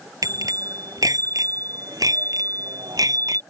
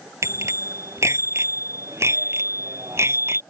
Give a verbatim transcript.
(no speech)